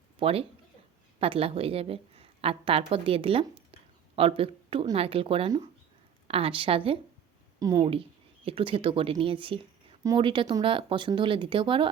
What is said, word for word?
পরে পাতলা হয়ে যাবে। আর তারপর দিয়ে দিলাম অল্প একটু নারকেল কোড়ানো আর সাথে মৌরি একটু থেতো করে নিয়েছি। মৌরিটা তোমরা পছন্দ হলে দিতেও পারো,